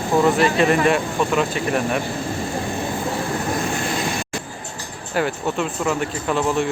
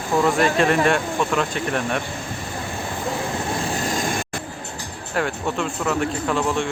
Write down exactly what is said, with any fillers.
Horoz heykelinde fotoğraf çekilenler. Evet, otobüs durağındaki kalabalığı